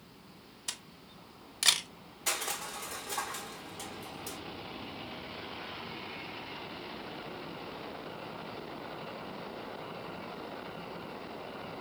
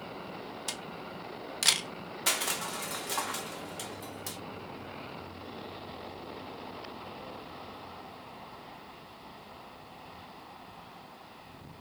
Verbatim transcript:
(no speech)